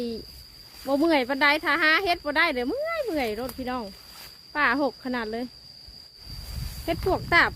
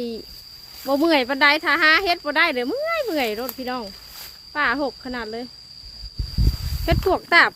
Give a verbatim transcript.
บ่เมื่อยปันไดถ้าหาเฮ็ดบ่ได้เดี๋ยวเมื่อยเมื่อยรถพี่น้องป่าหกขนาดเลยเฮ็ดพวกตาบ